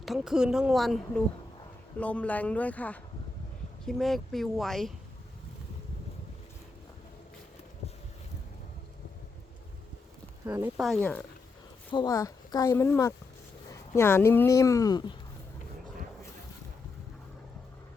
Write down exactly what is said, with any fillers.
ทั้งคืนทั้งวันดูลมแรงด้วยค่ะขี้เมฆปลิวไหวหาในป่าหญ้าเพราะว่าไก่มันมักหญ้านิ่มๆ